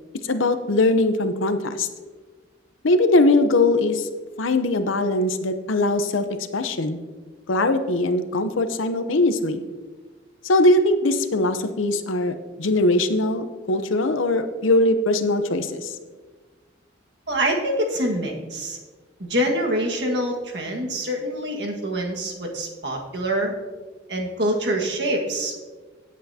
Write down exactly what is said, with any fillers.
It's about learning from contrast. Maybe the real goal is finding a balance that allows self expression, clarity, and comfort simultaneously. So, do you think these philosophies are generational, cultural, or purely personal choices? Well, I think it's a mix. Generational trends certainly influence what's popular, and culture shapes